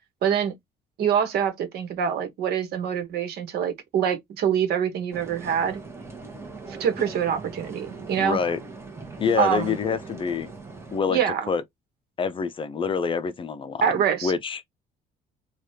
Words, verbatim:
But then you also have to think about like what is the motivation to like like to leave everything you've ever had to pursue an opportunity, you know? Right. Yeah, um, you have to be willing yeah. to put everything, literally everything on the line. At risk. Which